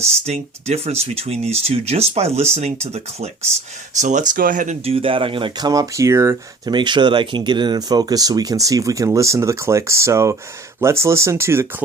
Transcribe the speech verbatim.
distinct difference between these two just by listening to the clicks. So let's go ahead and do that. I'm going to come up here to make sure that I can get it in focus so we can see if we can listen to the clicks. So let's listen to the clicks.